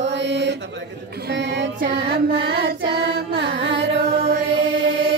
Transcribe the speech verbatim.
चम चम रोए।